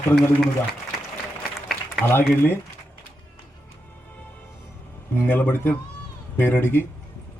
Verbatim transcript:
కలుగునుగా. అలాగెళ్ళి నిలబడితే పేరడిగి